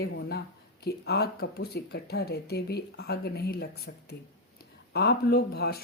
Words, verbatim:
होना कि आग कपूस इकट्ठा रहते भी आग नहीं लग सकती। आप लोग भाषण